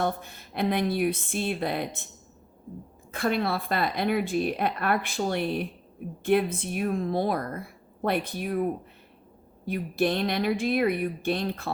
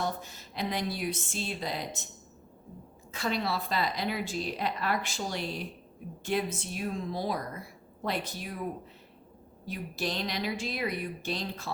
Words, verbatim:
and then you see that cutting off that energy, it actually gives you more. Like you you gain energy or you gain confidence